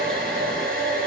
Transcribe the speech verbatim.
(no speech)